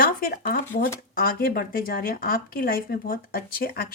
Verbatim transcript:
या फिर आप बहुत आगे बढ़ते जा रहे हैं, आपकी लाइफ में बहुत अच्छे